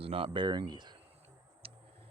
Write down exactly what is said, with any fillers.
is not bearing either.